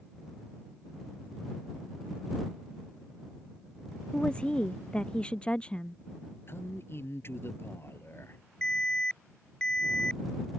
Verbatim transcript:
Who was he, that he should judge him? Come into the parlor.